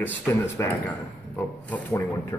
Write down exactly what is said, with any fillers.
Spin this back on about, about twenty-one turns.